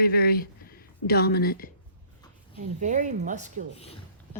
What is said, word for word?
Very, very dominant and very muscular.